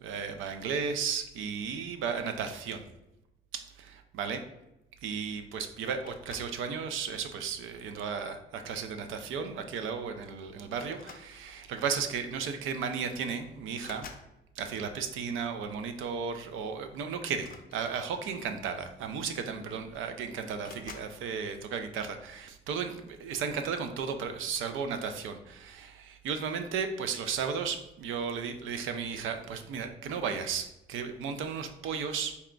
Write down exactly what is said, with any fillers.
eh, va inglés y va natación, ¿vale? Y pues lleva casi ocho años, eso pues, eh, yendo a, a clases de natación, aquí al lado en el, en el barrio. Lo que pasa es que no sé qué manía tiene mi hija hacia la piscina o el monitor, o no, no quiere. A, a hockey encantada, a música también, perdón, a, encantada, hace, hace, toca guitarra. Todo, está encantada con todo, salvo natación. Y últimamente, pues los sábados, yo le, le dije a mi hija, pues mira, que no vayas, que montan unos pollos